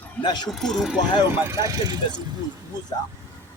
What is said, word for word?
Nashukuru kwa hayo machache nimezungumza.